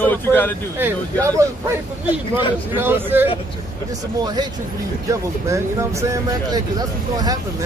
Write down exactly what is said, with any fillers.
know what you gotta do. Hey, you know y'all brother pray for me, brothers. You know what I'm saying? Get some more hatred for these devils, man. You know what I'm saying, man? Hey, cause that's what's gonna happen, man.